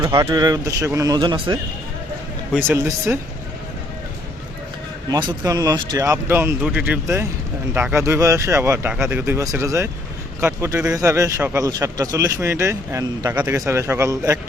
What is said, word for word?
হার্ডওয়্যারের উদ্দেশ্যে কোনো নৌযান আছে, হুইসেল দিচ্ছে। মাসুদ খান লঞ্চটি আপ ডাউন দুটি ট্রিপ দেয়, ঢাকা দুইবার আসে, আবার ঢাকা থেকে দুইবার ছেড়ে যায়। কাঠপট্টি থেকে ছাড়ে সকাল সাতটা চল্লিশ মিনিটে অ্যান্ড ঢাকা থেকে ছাড়ে সকাল একটা